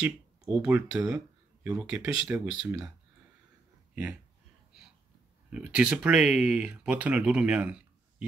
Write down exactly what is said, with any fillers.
십오 볼트 이렇게 표시되고 있습니다. 예. 디스플레이 버튼을 누르면